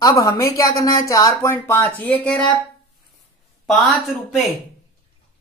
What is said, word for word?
अब हमें क्या करना है, चार पॉइंट पांच, ये कह रहा है पांच रुपए